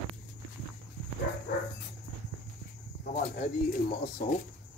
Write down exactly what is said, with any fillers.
طبعا ادي المقص اهو